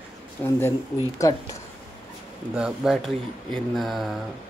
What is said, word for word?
and then we cut the battery in uh,